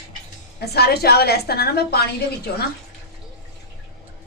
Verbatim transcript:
ਸਾਰੇ ਚਾਵਲ ਇਸ ਤਰ੍ਹਾਂ ਨਾ ਮੈਂ ਪਾਣੀ ਦੇ ਵਿੱਚੋਂ ਨਾ